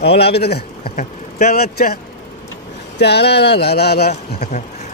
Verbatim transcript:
Oh, lapit na. Tara-cha. Tara-la-la-la-la.